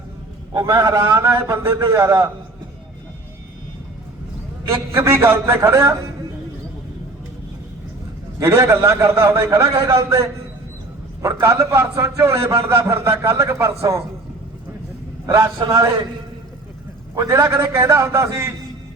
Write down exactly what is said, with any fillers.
ਉਹ ਮੈਂ ਹੈਰਾਨ ਆ ਇਹ ਬੰਦੇ ਤੇ ਯਾਰ, ਇੱਕ ਦੀ ਗੱਲ ਤੇ ਖੜਿਆ, ਜਿਹੜੀਆਂ ਗੱਲਾਂ ਕਰਦਾ ਹੁੰਦਾ ਖੜਾ ਕਿਸੇ ਗੱਲ ਤੇ। ਹੁਣ ਕੱਲ ਪਰਸੋਂ ਝੋਲੇ ਬਣਦਾ ਫਿਰਦਾ, ਕੱਲ ਕਿ ਪਰਸੋਂ ਰਾਸ਼ਨ ਵਾਲੇ, ਉਹ ਜਿਹੜਾ ਕਦੇ ਕਹਿੰਦਾ ਹੁੰਦਾ ਸੀ